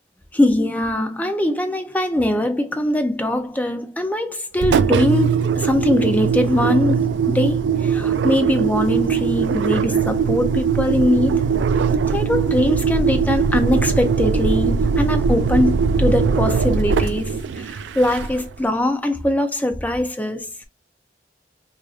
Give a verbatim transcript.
Yeah, and even if I never become the doctor, I might still doing something related one day. Maybe volunteering, really support people in need. Childhood dreams can return unexpectedly, and I'm open to the possibilities. Life is long and full of surprises.